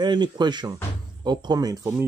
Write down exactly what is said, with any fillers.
any question or comment for me,